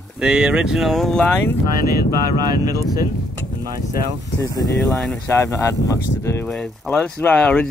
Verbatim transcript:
The original line, pioneered by Ryan Middleton and myself. This is the new line, which I've not had much to do with. Although this is where I originally